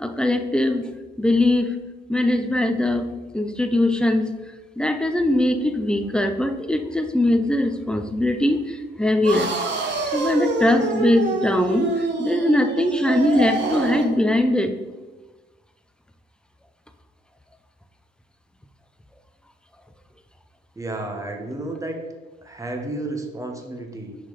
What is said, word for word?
a collective belief managed by the institutions. That doesn't make it weaker, but it just makes the responsibility heavier. So when the trust breaks down, there is nothing shiny left to hide behind it. Yeah, and you know that heavy responsibility